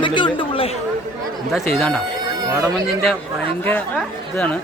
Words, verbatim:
എന്താ ചെയ്താണ്ട കോടമഞ്ഞിൻ്റെ ഭയങ്കര ഇതാണ്.